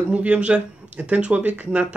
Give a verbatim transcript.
Mówiłem, że ten człowiek na